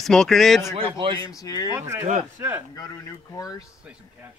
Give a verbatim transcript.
Smoke grenades. Wait, boys. Games here. Let's go to a new course. Play some catch.